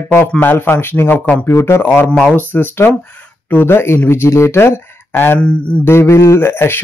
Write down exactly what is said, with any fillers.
of malfunctioning of computer or mouse system to the invigilator, and they will assure